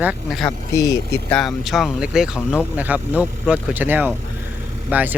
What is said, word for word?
รักนะครับที่ติดตามช่องเล็กๆของนุกนะครับนุกรถขุดชาแนลบาย